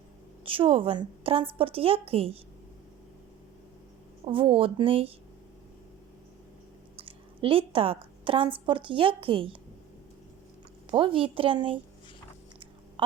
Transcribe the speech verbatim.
Човен – транспорт який? Водний. Літак – транспорт який? Повітряний.